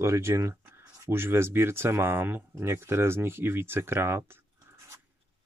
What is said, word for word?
Origin už ve sbírce mám, některé z nich i vícekrát.